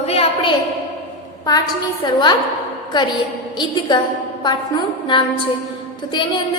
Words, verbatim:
હવે આપણે પાઠની શરૂઆત કરીએ. ઈદગાહ પાઠનું નામ છે, તો તેની અંદર